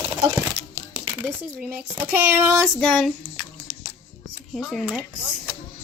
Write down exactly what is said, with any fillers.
Okay, this is remix. Okay, I'm almost done. So here's the remix.